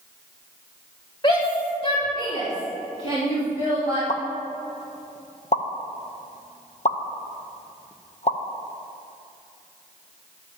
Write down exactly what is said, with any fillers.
Mister Penis, can you fill my...